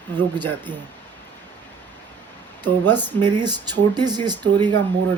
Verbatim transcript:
रुक जाती हैं। तो बस मेरी इस छोटी सी स्टोरी का मोरल